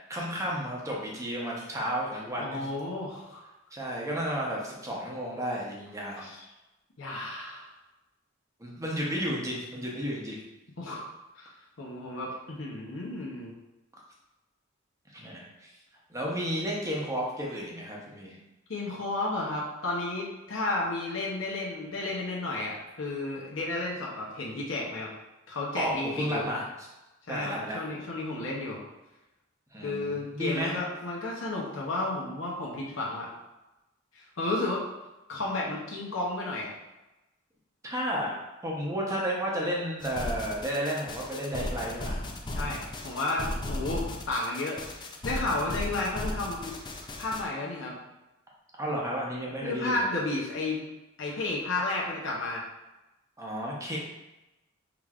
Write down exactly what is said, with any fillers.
ค่ำๆครับจบอีกทีวันเช้าทั้งวันโอ้ใช่ก็น่าจะมาแบบสิบสองชั่วโมงได้ยิงยาวยามันหยุดไม่อยู่จริงมันหยุดไม่อยู่จริงผมผมแบบแล้วมีเล่นเกมคอร์เกมอื่นไหมครับพี่เกมคอร์เหรอครับตอนนี้ถ้ามีเล่นได้เล่นได้เล่นนิดหน่อยอ่ะคือได้ได้เล่นสองแบบเห็นที่แจกไหมครับเขาแจกยิงฟิกแบบใช่ช่วงนี้ช่วงนี้ผมเล่นอยู่คือเกมนั้นก็มันก็สนุกแต่ว่าผมว่าผมผิดหวังอ่ะผมรู้สึกว่าคอมแบทมันกิ้งก้องไปหน่อยถ้าผมว่าถ้าได้ว่าจะเล่นเอ่อได้เล่นผมว่าไปเล่นไดไลท์มาใช่ผมว่าโอ้โหต่างกันเยอะได้ข่าวว่าไดไลท์เขาทำภาคใหม่แล้วนี่ครับเอาเหรอครับอันนี้ยังไม่ได้ภาค The Beast ไอไอเพลงภาคแรกมันจะกลับมาอ๋อคิด